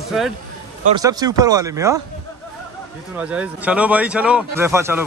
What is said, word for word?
और सबसे ऊपर वाले में। हाँ ये तो नाजायज। चलो भाई चलो, ज़ैफ़ा चलो।